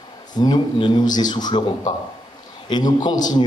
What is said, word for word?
Nous ne nous essoufflerons pas et nous continuerons